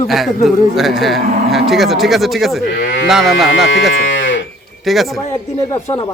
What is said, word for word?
হ্যাঁ হ্যাঁ ঠিক আছে ঠিক আছে ঠিক আছে না না না না ঠিক আছে ঠিক আছে একদিনের ব্যবসা না।